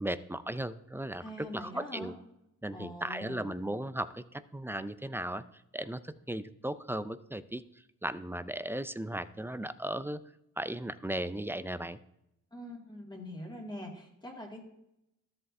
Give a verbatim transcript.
mệt mỏi hơn, nó là À, rất là vậy khó đó hả? chịu. Nên hiện tại á là Ồ, mình muốn học cái cách nào như thế nào á, để nó thích nghi được tốt hơn với cái thời tiết lạnh mà để sinh hoạt cho nó đỡ phải nặng nề như vậy nè bạn. ừm, mình hiểu rồi nè. Chắc là cái